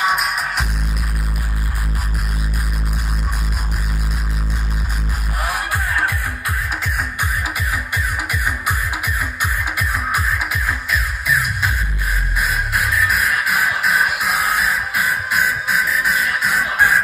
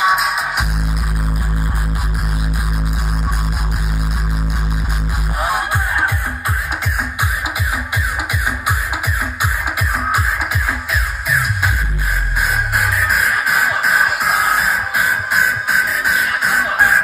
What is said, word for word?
(no speech)